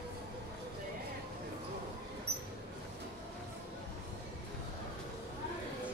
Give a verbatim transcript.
(no speech)